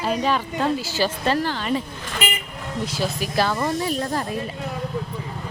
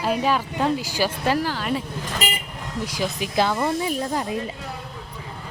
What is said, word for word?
അതിൻ്റെ അർത്ഥം വിശ്വസ്തനാണ്. വിശ്വസിക്കാവോ എന്നുള്ളത് അറിയില്ല.